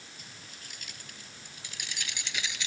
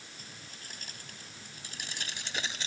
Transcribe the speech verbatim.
(no speech)